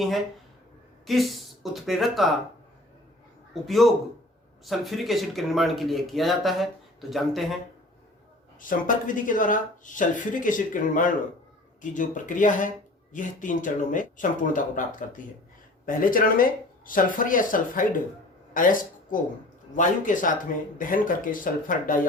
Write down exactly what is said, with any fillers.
है, किस उत्प्रेरक का उपयोग सल्फ्यूरिक एसिड के निर्माण के लिए किया जाता है, तो जानते हैं। संपर्क विधि के द्वारा सल्फ्यूरिक एसिड के निर्माण की जो प्रक्रिया है यह तीन चरणों में संपूर्णता को प्राप्त करती है। पहले चरण में सल्फर या सल्फाइड अयस्क को वायु के साथ में दहन करके सल्फर डाई